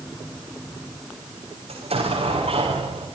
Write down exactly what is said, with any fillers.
(no speech)